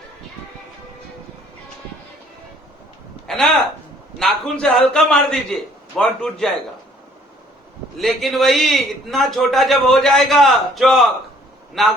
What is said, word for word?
है ना, नाखून से हल्का मार दीजिए, बॉन्ड टूट जाएगा। लेकिन वही इतना छोटा जब हो जाएगा चौक,